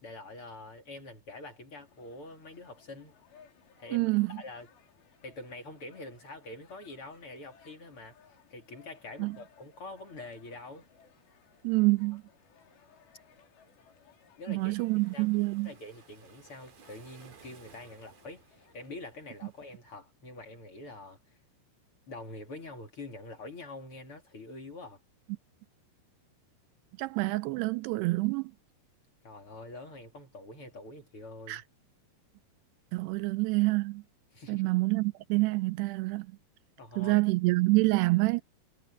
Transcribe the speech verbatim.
đại loại là em làm trễ bài kiểm tra của mấy đứa học sinh, thì em ừ. lại là thì tuần này không kiểm thì tuần sau kiểm có gì đâu, này đi học thêm đó mà, thì kiểm tra trễ một tuần cũng có vấn đề gì đâu. Ừ. Nếu là nói chị, chung là chị thì chị nghĩ sao tự nhiên kêu người ta nhận lỗi? Em biết là cái này lỗi của em thật, nhưng mà em nghĩ là đồng nghiệp với nhau mà kêu nhận lỗi nhau nghe nó thị uy quá à. Chắc bà cũng lớn tuổi rồi đúng không? Trời ơi, lớn hơn em có một tuổi hai tuổi nha chị ơi. Trời ơi, lớn ghê ha. Vậy mà muốn làm mẹ đến hạng người ta rồi đó. Thực ra thì giờ đi làm ấy,